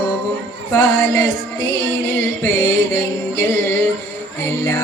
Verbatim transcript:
പാലസ്തീനിൽ പെയ്തെങ്കിൽ എല്ലാ